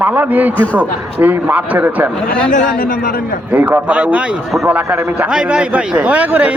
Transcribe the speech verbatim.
তালা নিয়েই কিন্তু এই মাঠ ছেড়েছেন। এই কথাটা ফুটবল একাডেমি চাকরি